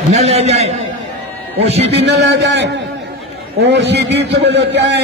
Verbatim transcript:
न ले जाए, ओशीदी न ले जाए, ओशीदी से वो लेके आए